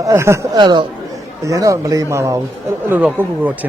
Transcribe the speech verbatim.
အဲ့တော့အရင်တော့မလေးမှာပါဘူးအဲ့လိုတော့ကိုကိုကိုတော့ထင်